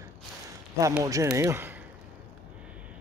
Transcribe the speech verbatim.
A lot more gin than you.